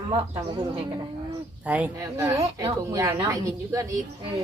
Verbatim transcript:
เหมาะตำบักหุ่งให้กันได้ไผไอ้ถุงยางให้กินอยู่เพื่อนอีก